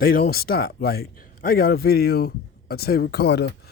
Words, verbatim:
they don't stop. Like, I got a video, a tape recorder